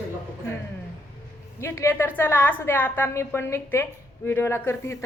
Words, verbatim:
घेतले तर चला असू द्या. आता मी पण निघते, व्हिडिओला करते.